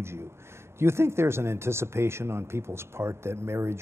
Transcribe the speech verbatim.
you. Do you think there's an anticipation on people's part that marriage